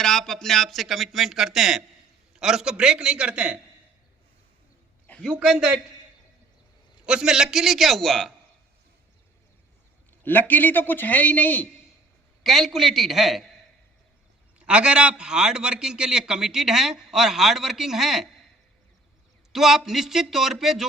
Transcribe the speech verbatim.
आप अपने आप से कमिटमेंट करते हैं और उसको ब्रेक नहीं करते हैं, यू कैन दैट। उसमें लकीली क्या हुआ? लकीली तो कुछ है ही नहीं, कैलकुलेटेड है। अगर आप हार्ड वर्किंग के लिए कमिटेड हैं और हार्ड वर्किंग हैं तो आप निश्चित तौर पे जो